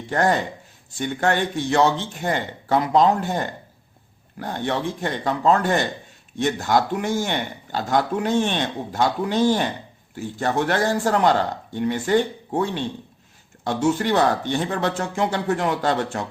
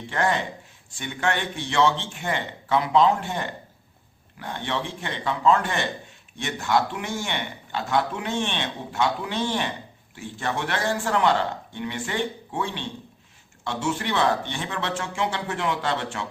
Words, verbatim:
क्या है, सिलिका एक यौगिक है, कंपाउंड है ना, यौगिक है, कंपाउंड है, ये धातु नहीं है, अधातु नहीं है, उपधातु नहीं है, तो ये क्या हो जाएगा आंसर हमारा, इनमें से कोई नहीं। और दूसरी बात यहीं पर बच्चों क्यों कंफ्यूजन होता है बच्चों